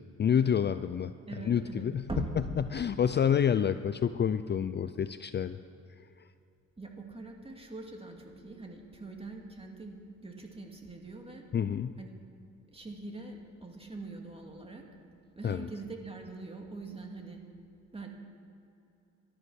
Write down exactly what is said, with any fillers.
Nude diyorlardı buna. Yani Evet. nude gibi. O sahne geldi aklıma. Çok komikti onun ortaya çıkış hali. Ya o karakter şu açıdan çok iyi. Hani köyden kente göçü temsil ediyor ve Hı hı. hani şehire alışamıyor doğal olarak ve Evet. herkesi de yargılıyor. O yüzden hani ben